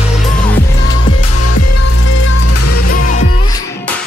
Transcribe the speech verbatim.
(no speech)